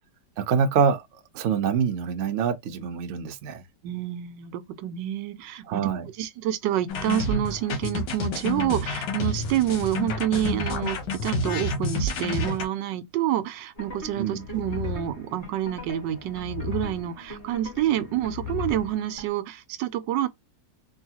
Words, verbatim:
なかなかその波に乗れないなって自分もいるんですね。うーん、なるほどね。ま、でもはい。ご自身としては一旦その真剣な気持ちを、あの、して、もうほんとにあの、ちゃんとオープンにしてもらわないと、あの、こちらとしうん。てももう別れなければいけないぐらいの感じで、もうそこまでお話をしたところ